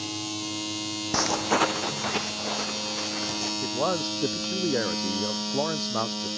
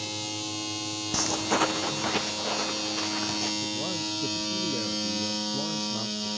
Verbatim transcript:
It was the peculiarity of Florence Mouse's